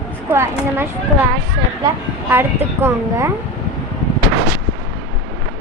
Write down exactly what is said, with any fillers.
Square இந்த மாதிரி square ஷேப்பில் அடுத்துக்கோங்க.